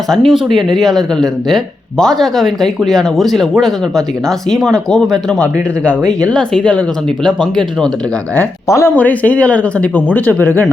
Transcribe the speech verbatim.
Sun நியூஸுடைய நெறியாளர்கள் இருந்து பாஜகவின் கைக்கூலியான ஒரு சில ஊடகங்கள் பார்த்தீங்கன்னா சீமான கோபம் ஏற்றணும் அப்படின்றதுக்காகவே எல்லா செய்தியாளர்கள் சந்திப்பில் பங்கேற்றுட்டு வந்துட்டு இருக்காங்க. பல முறை செய்தியாளர்கள் சந்திப்பு முடிச்ச பிறகு